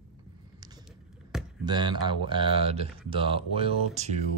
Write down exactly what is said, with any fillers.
Then I will add the oil to